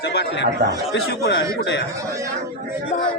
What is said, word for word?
आता कुठे